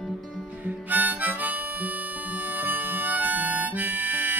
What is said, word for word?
(no speech)